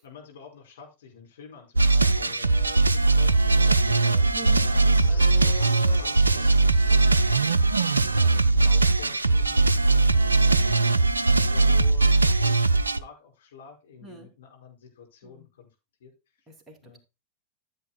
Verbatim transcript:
wenn man es überhaupt noch schafft, sich einen Film anzuschauen. Schlag auf Schlag irgendwie hm. mit einer anderen Situation konfrontiert. Ist echt total.